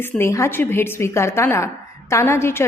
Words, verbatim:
स्नेहाची भेट स्वीकारताना तानाजीच्या